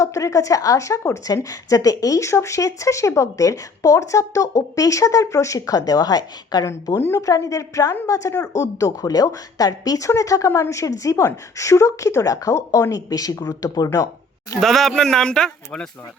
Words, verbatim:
দপ্তরের কাছে আশা করছেন যাতে এই সব স্বেচ্ছাসেবকদের পর্যাপ্ত ও পেশাদার প্রশিক্ষণ দেওয়া হয়, কারণ বন্য প্রাণীদের প্রাণ বাঁচানোর উদ্যোগ হলেও তার পেছনে থাকা মানুষের জীবন সুরক্ষিত রাখাও অনেক বেশি গুরুত্বপূর্ণ। দাদা, আপনার নামটা? গণেশ লোহার।